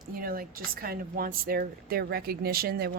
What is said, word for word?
you know, like just kind of wants their, their recognition. They want